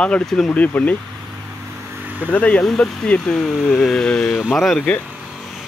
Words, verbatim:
நாங்கள் அடிச்சது முடிவு பண்ணி கிட்டத்தட்ட எண்பத்தி எட்டு மரம் இருக்குது.